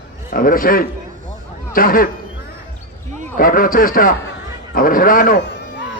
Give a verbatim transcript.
আমরা সেই জাহিদ কাটার চেষ্টা আমরা সে রানো